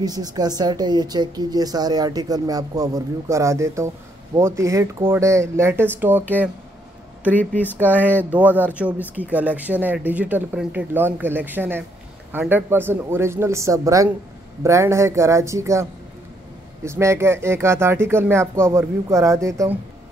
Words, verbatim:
Pieces का set है, ये चेक कीजिए। सारे आर्टिकल मैं आपको ओवरव्यू करा देता हूँ। बहुत ही हिट कोड है, लेटेस्ट स्टॉक है, थ्री पीस का है, दो हज़ार चौबीस की कलेक्शन है, डिजिटल प्रिंटेड लॉन कलेक्शन है, hundred percent original Sabrang brand है कराची का। इसमें एक एक आध आर्टिकल मैं आपको ओवरव्यू करा देता हूँ।